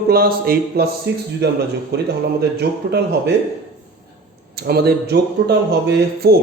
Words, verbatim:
Plus eight plus six যদি আমরা যোগ করি তাহলে আমাদের যোগ টোটাল হবে আমাদের যোগ টোটাল হবে ফোর।